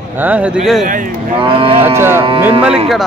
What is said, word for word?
হ্যাঁ এদিকে আচ্ছা মেন মালিক কেডা